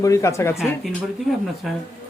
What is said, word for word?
ভরির কাছাকাছি, তিন ভরি থেকে আপনার